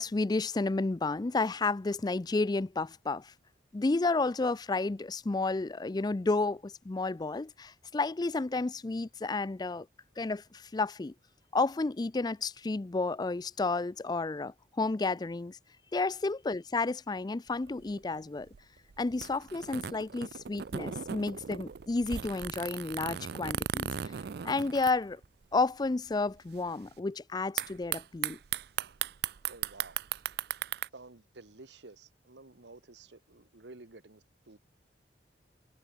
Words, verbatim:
Swedish cinnamon buns. I have this Nigerian puff puff. These are also a fried small, uh, you know, dough small balls, slightly sometimes sweets and uh, kind of fluffy. Often eaten at street bo- uh, stalls or uh, home gatherings. They are simple, satisfying, and fun to eat as well. And the softness and slightly sweetness makes them easy to enjoy in large quantities. And they are often served warm, which adds to their appeal. Oh wow, sound delicious. My mouth is st- really getting too